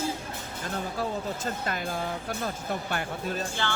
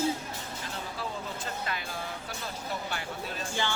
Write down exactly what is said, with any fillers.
那么我我都趁待了，跟老师都摆好多了。